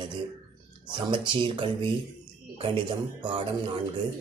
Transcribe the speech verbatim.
சமச்சீர் கல்வி கணிதம் பாடம் நான்கு